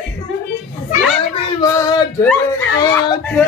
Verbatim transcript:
Happy birthday, Auntie.